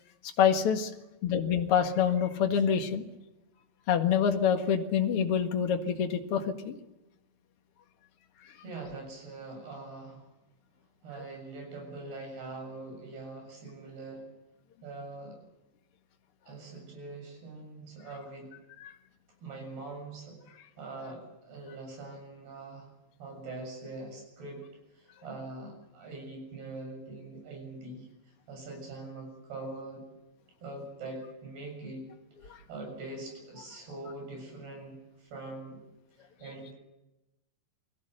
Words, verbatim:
spices that been passed down for generation. I've never uh, quite been able to replicate it perfectly. Yeah, that's uh, uh, uh, relatable. I have a similar uh, uh, situations uh, with my mom's uh, lasagna. Uh, there's a script uh, ignoring in the uh, sajama covered uh, that make it uh, taste so different from any